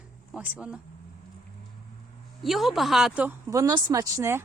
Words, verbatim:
Ось воно. Його багато, воно смачне.